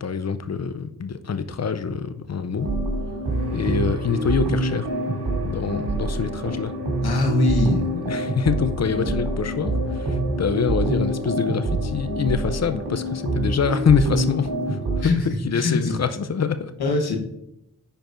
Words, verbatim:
par exemple un lettrage, un mot, et euh, il nettoyait au Karcher dans, dans ce lettrage-là. Ah oui. Et donc quand il retirait le pochoir, t'avais, on va dire, une espèce de graffiti ineffaçable, parce que c'était déjà un effacement qui laissait une trace. Ah, c'est